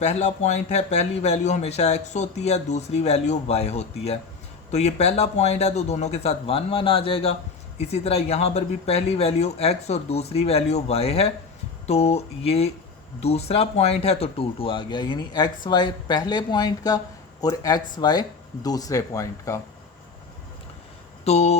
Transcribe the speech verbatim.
पहला पॉइंट है, पहली वैल्यू हमेशा एक्स होती है, दूसरी वैल्यू वाई होती है। तो ये पहला पॉइंट है तो दोनों के साथ वन वन आ जाएगा। इसी तरह यहाँ पर भी पहली वैल्यू एक्स और दूसरी वैल्यू वाई है, तो ये दूसरा पॉइंट है तो टू टू आ गया, यानी एक्स वाई पहले पॉइंट का और एक्स वाई दूसरे पॉइंट का। तो